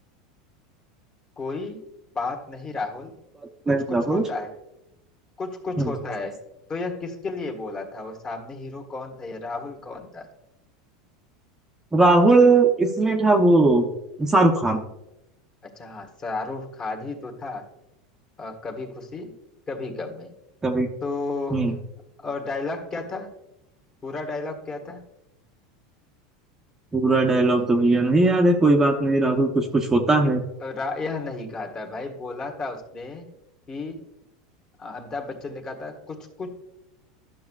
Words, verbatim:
कोई बात नहीं राहुल। कुछ नहीं कुछ राहुल। होता है। कुछ कुछ हम्म, होता है। तो यह किसके लिए बोला था? वो सामने हीरो कौन था? ये राहुल कौन था? राहुल इसमें था वो शाहरुख खान। अच्छा हाँ, शाहरुख खान ही तो था। अ, कभी खुशी कभी गम में। कभी। हम्म। तो डायलॉग क्या था? पूरा डायलॉग क्या था? पूरा डायलॉग तो भैया नहीं याद है, कोई बात नहीं राहुल, कुछ कुछ होता है। रा, यह नहीं कहा था भाई, बोला था उसने कि अमिताभ बच्चन ने कहा था कुछ कुछ